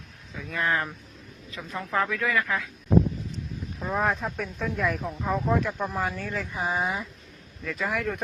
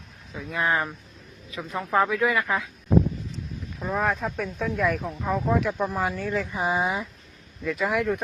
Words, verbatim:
สวยงามชมท้องฟ้าไปด้วยนะคะเพราะว่าถ้าเป็นต้นใหญ่ของเขาก็จะประมาณนี้เลยค่ะเดี๋ยวจะให้ดู